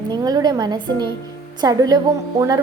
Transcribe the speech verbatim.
നിങ്ങളുടെ മനസ്സിനെ ചടുലവും ഉണർവ്